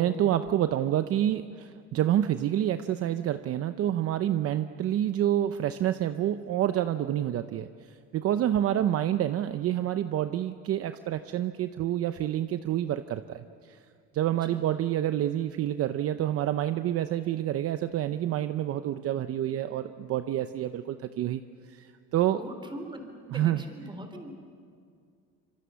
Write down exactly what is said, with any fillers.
हैं तो आपको बताऊँगा कि जब हम फिज़िकली एक्सरसाइज करते हैं ना तो हमारी मेंटली जो फ्रेशनेस है वो और ज़्यादा दुगनी हो जाती है। बिकॉज़ हमारा माइंड है ना, ये हमारी बॉडी के एक्सप्रेशन के थ्रू या फीलिंग के थ्रू ही वर्क करता है। जब हमारी बॉडी अगर लेज़ी फ़ील कर रही है तो हमारा माइंड भी वैसा ही फ़ील करेगा। ऐसा तो है नहीं कि माइंड में बहुत ऊर्जा भरी हुई है और बॉडी ऐसी है बिल्कुल थकी हुई। तो वो ट्रू, एक्चुअली बहुत ही